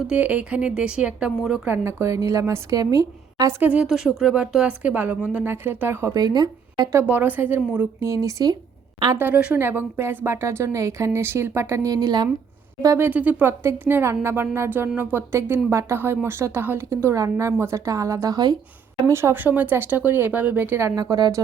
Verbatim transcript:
দিয়ে এইখানে দেশি একটা মোরগ রান্না করে নিলাম আজকে আমি। আজকে যেহেতু শুক্রবার, তো আজকে ভালো মন্দ না খেলে তো আর হবেই না। একটা বড় সাইজের মোরগ নিয়ে নিছি। আদা রসুন এবং পেঁয়াজ বাটার জন্য এখানে শিলপাটা নিয়ে নিলাম। এভাবে যদি প্রত্যেক দিনে রান্না বান্নার জন্য প্রত্যেক দিন বাটা হয় মশলা, তাহলে কিন্তু রান্নার মজাটা আলাদা হয়। আমি সবসময় চেষ্টা করি এভাবে বেটে রান্না করার জন্য।